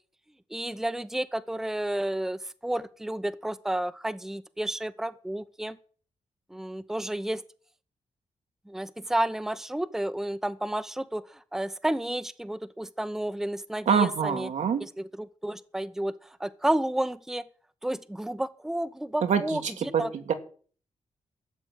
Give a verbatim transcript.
И для людей, которые спорт любят, просто ходить, пешие прогулки, м, тоже есть м, специальные маршруты. У, там по маршруту э, скамеечки будут установлены с навесами, Ага. если вдруг дождь пойдет, э, колонки, то есть глубоко-глубоко Водички где-то. попить, да.